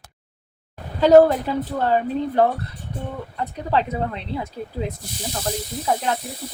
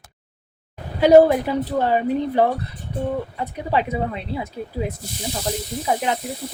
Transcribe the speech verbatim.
Hello, welcome to our mini blog. তো আজকে তো পার্কে যাওয়া হয়নি, আজকে একটু রেস্ট নিচ্ছিলাম। সকালে উঠিনি, কালকে রাত্রিরে